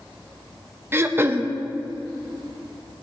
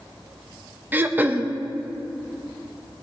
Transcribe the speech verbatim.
(no speech)